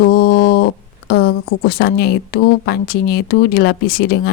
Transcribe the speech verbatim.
Untuk uh, kukusannya itu, pancinya itu dilapisi dengan